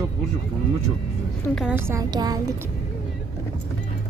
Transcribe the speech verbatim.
Burcu konumu çok güzel. Arkadaşlar geldik.